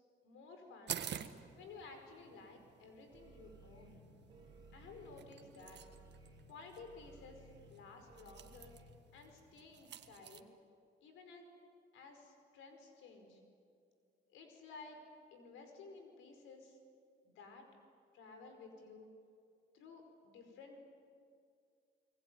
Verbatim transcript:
more fun when you actually like everything you own. I have noticed that quality pieces last longer and stay in style even as, as trends change. It's like investing in pieces that travel with you through different